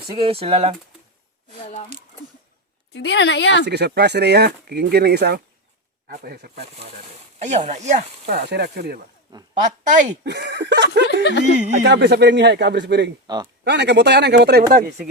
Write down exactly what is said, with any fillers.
Sige, sila lang. Sila lang. Sige na na iya. Ah, sige, surprise na iya. Kikingkin ng isa. Apa yung surprise ko dati? Ayaw na iya. Pa, si reaction dia ba? Patay. Ay, kabre sa piring niya, kabre sa piring. Oh. Kan, ang kamutay, ang kamutay, butang.